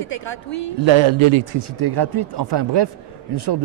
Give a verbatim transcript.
C'était gratuit. L'électricité gratuite, enfin bref, une sorte de